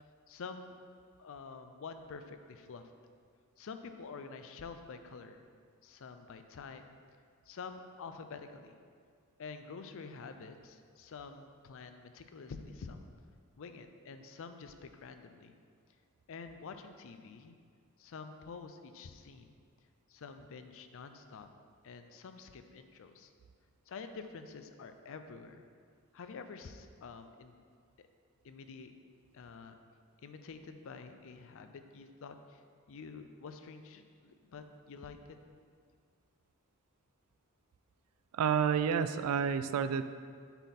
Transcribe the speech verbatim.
Some uh, want perfectly fluffed. Some people organize shelves by color, some by type, some alphabetically. And grocery habits, some plan meticulously, some wing it, and some just pick randomly. And watching T V, some pause each scene, some binge nonstop, and some skip intros. Tiny differences are everywhere. Have you ever s- um, in, immediate, uh, imitated by a habit you thought you was strange, but you liked it? Uh, yes, I started